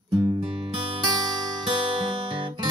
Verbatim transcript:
(no speech)